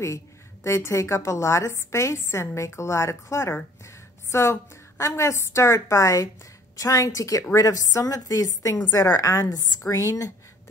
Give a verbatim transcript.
They take up a lot of space and make a lot of clutter. So I'm going to start by trying to get rid of some of these things that are on the screen